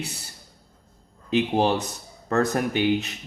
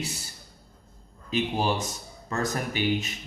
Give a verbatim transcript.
equals percentage